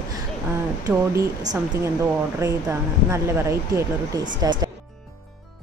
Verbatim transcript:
Toddy something എന്തോ order ചെയ്തതാണ്. നല്ല വെറൈറ്റി ആയിട്ടുള്ളൊരു ടേസ്റ്റായിട്ട്